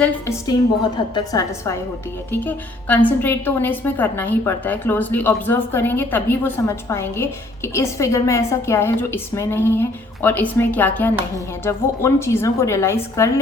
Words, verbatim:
Self esteem बहुत हद तक सेटिस्फाई होती है, ठीक है। कंसंट्रेट तो उन्हें इसमें करना ही पड़ता है, क्लोजली ऑब्जर्व करेंगे तभी वो समझ पाएंगे कि इस फिगर में ऐसा क्या है जो इसमें नहीं है और इसमें क्या क्या नहीं है। जब वो उन चीज़ों को रियलाइज़ कर